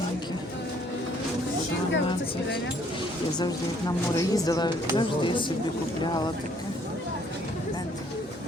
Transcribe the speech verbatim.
Я завжди як на море їздила, завжди собі купляла таке.